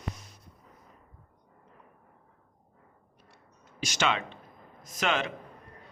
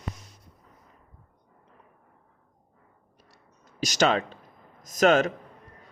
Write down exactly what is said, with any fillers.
Start. Sir,